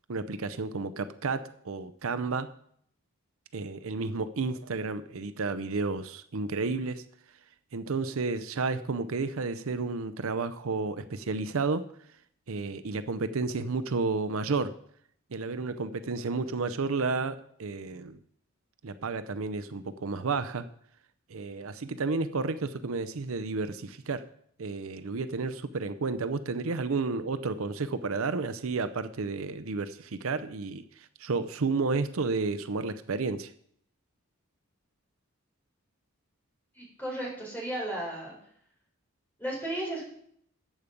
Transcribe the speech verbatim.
una aplicación como CapCut o Canva. Eh, el mismo Instagram edita videos increíbles. Entonces ya es como que deja de ser un trabajo especializado eh, y la competencia es mucho mayor. Y al haber una competencia mucho mayor, la, eh, la paga también es un poco más baja. Eh, así que también es correcto eso que me decís de diversificar. Eh, lo voy a tener súper en cuenta. ¿Vos tendrías algún otro consejo para darme así, aparte de diversificar? Y yo sumo esto de sumar la experiencia. Sí, correcto, sería la, la experiencia es